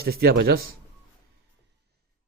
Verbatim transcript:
testi yapacağız.